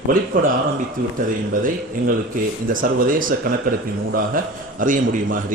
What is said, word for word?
வெளிப்பட ஆரம்பித்து விட்டது என்பதை எங்களுக்கு இந்த சர்வதேச கணக்கெடுப்பின் ஊடாக அறிய முடியுமாக